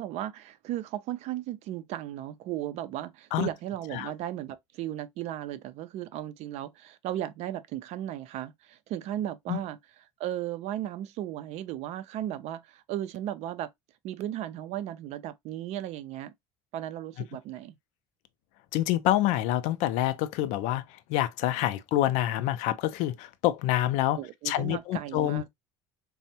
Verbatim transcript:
แบบว่า คือเขาค่อนข้างที่จะจริงจังเนาะครูเขาแบบว่า คอ๋อ ืออยากใจริงจห้เราแบับว่าง ได้เหมือนแบบฟีลนักกีฬาเลย แต่ก็คือเอาจริง ๆ แล้ว เราอยากได้แบบถึงขั้นไหนคะ ถึงขั้นแบบวอ่า ืม เอ่อ ว่ายน้ำสวย หรือว่าขั้นแบบว่า เออ ฉันแบบว่าแบบมีพื้นฐานทั้งว่ายน้ำถึงระดับนี้ อะไรอย่างเงี้ย ตอนนั้นเรารู้สึกแบอืม บไหน? จริง ๆ เป้าหมายเราตั้งแต่แรก ก็คือแบบว่าอยากจะหายกลัวน้ำอะครับ ก็คือตกน้ำแล้วโอ้โฮ คุณกฉัน็ไมม่าไกลต้องจม มาก